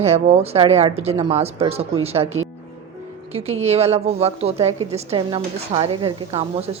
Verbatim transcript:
है वो साढ़े आठ बजे नमाज़ पढ़ सकूँ ईशा की, क्योंकि ये वाला वो वक्त होता है कि जिस टाइम ना मुझे सारे घर के कामों से